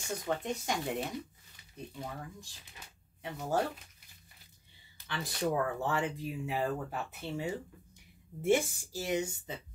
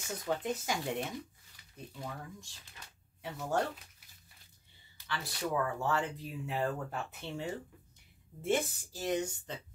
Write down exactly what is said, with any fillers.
This is what they send it in, the orange envelope. I'm sure a lot of you know about Temu. This is the